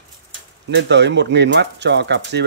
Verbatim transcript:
lên tới một nghìn oát cho cặp xê